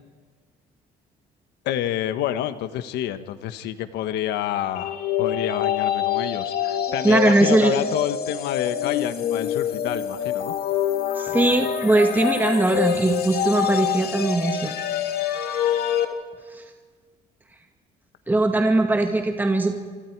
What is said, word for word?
Eh, bueno, entonces sí, entonces sí que podría, podría bañarme con ellos. También Claro, no es imagino que habrá el... todo el tema de kayak y para el surf y tal, imagino, ¿no? Sí, pues estoy mirando ahora y justo me apareció también eso. Luego también me parecía que también se